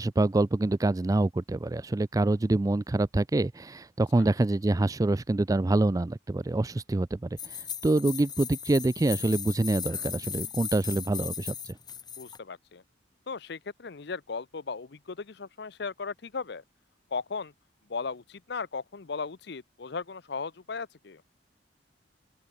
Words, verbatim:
বা গল্প কিন্তু কাজ নাও করতে পারে। আসলে কারো যদি মন খারাপ থাকে, তখন হুম, দেখা যায় যে হাস্যরস কিন্তু তার ভালোও না লাগতে পারে, অস্বস্তি হতে পারে। তো রোগীর প্রতিক্রিয়া দেখে আসলে বুঝে নেয়া দরকার আসলে কোনটা আসলে ভালো হবে সবচেয়ে। বুঝতে পারছি। তো সেই ক্ষেত্রে নিজের গল্প বা অভিজ্ঞতা কি সবসময় শেয়ার করা ঠিক হবে? কখন বলা উচিত না আর কখন বলা উচিত বোঝার কোনো সহজ উপায় আছে কি?